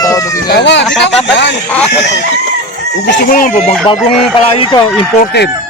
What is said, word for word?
Tawa, di ka ba yan? Kung gusto mo naman po, magbagong palagi ko, imported.